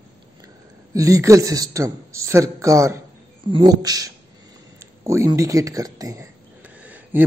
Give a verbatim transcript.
Legal system, सरकार, मोक्ष को इंडिकेट करते हैं। ये